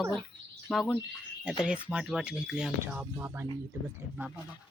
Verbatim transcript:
मागून आता हे स्मार्ट वॉच घेतले आमच्या बाबांनी. इथं बसले बाबा.